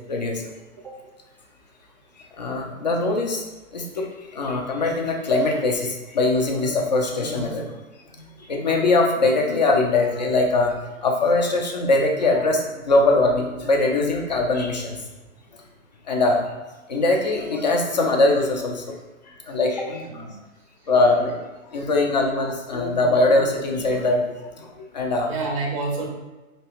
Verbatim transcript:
reduce. Uh, the role is, is to uh, combat in a climate crisis by using this afforestation method. It may be of directly or indirectly, like uh, afforestation directly address global warming by reducing carbon emissions, and uh, indirectly it has some other uses also, like uh, improving animals and the biodiversity inside that, and uh, Yeah, like also